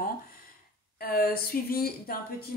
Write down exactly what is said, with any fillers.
euh, suivi d'un petit